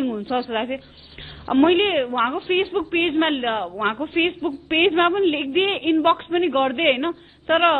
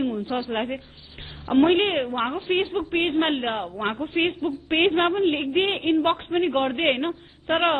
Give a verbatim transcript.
हुन्छ जस्तो लाग्थ्यो। मैले उहाँको फेसबुक पेजमा उहाँको फेसबुक पेजमा पनि लेख्दिएँ, इनबक्स पनि गर्दिएँ होइन, तर